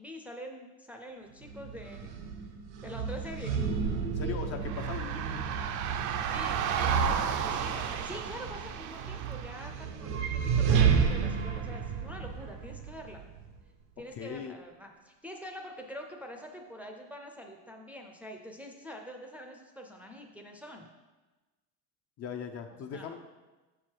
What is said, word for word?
Y salen, salen los chicos de, de la otra serie. ¿En serio? O sea, ¿qué pasa? Sí, claro, pasa al mismo tiempo. Ya está como un poquito de relación. O sea, es una locura. Tienes que verla. Tienes okay. que verla, la verdad. Tienes que verla porque creo que para esa temporada ellos van a salir también. O sea, y tú tienes que saber de dónde salen esos personajes y quiénes son. Ya, ya, ya. Entonces déjame, ah.